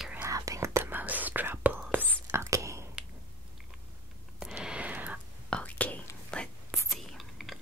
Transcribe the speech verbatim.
you're having the most troubles, okay? Okay, let's see.